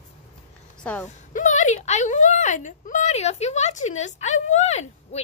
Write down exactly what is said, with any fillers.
So Mario, I won! Mario, if you're watching this, I won! Wait.